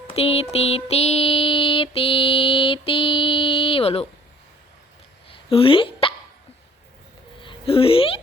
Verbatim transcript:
ตีตีตีตีตีบ่ลูกเฮ้ยตะเฮ้ย